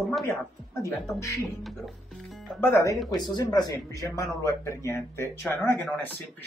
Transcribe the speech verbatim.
forma piatta, ma diventa un cilindro. Badate che questo sembra semplice, ma non lo è per niente, cioè non è che non è semplice